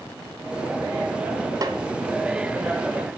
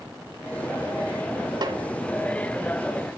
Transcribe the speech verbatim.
(no speech)